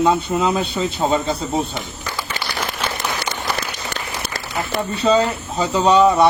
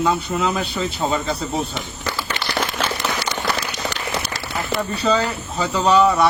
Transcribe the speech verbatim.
নাম সুনামের সহিত সবার কাছে পৌঁছাবে। একটা বিষয় হয়তোবা